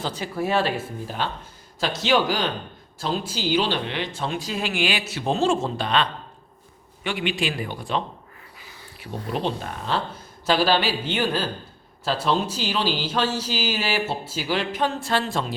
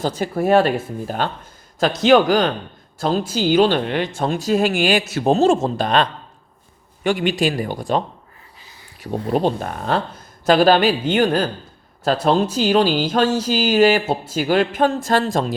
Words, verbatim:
체크해야 되겠습니다. 자, 기억은 정치 이론을 정치 행위의 규범으로 본다. 여기 밑에 있네요. 그죠? 규범으로 본다. 자, 그 다음에 니은은 자, 정치 이론이 현실의 법칙을 편찬 정리